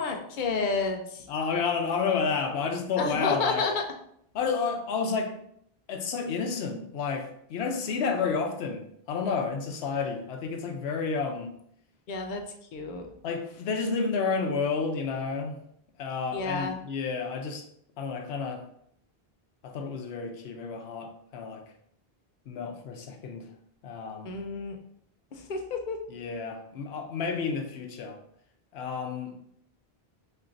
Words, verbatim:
What kids? Oh, I don't, I don't know about that, but I just thought, wow. Like, I, I, I was like, it's so innocent. Like, you don't see that very often. I don't know, in society. I think it's like very, um... yeah, that's cute. Like, they just live in their own world, you know? Uh, yeah. And yeah, I just, I don't know, I kind of, I thought it was very cute. Made my heart kind of like melt for a second. Um, mm. Yeah, maybe in the future. Um,